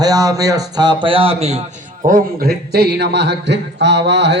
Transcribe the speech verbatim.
स्थापयामि ओम घृत्यै नमः घृत् आवाहयामि।